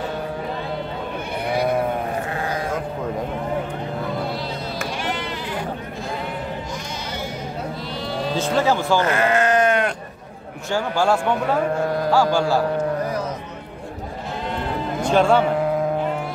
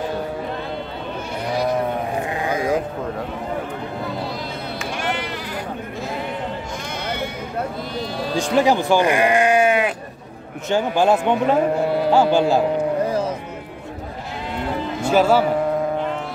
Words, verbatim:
Nechta ekan bu sog'liqlar? Uchlarni balasmon bularmi? Ha, balalari. Ichkaridami?